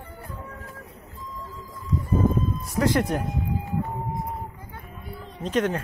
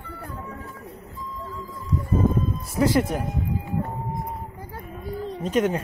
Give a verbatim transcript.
Слышите? Никита Михайлович.